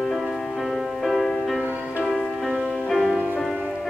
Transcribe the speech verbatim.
(no speech)